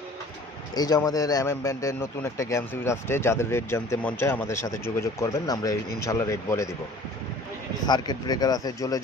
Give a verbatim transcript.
এই যে আমাদের এম এম ব্যান্ডের নতুন একটা গেম সিরিজ আসছে, যাদের রেট জানতে মন চায় আমাদের সাথে যোগাযোগ করবেন, আমরা ইনশাল্লাহ রেট বলে দিব। সার্কিট ব্রেকার আছে, জ্বলে